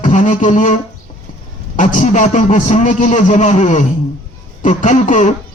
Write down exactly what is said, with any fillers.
खाने के लिए, अच्छी बातों को सुनने के लिए जमा हुए हैं। तो कल को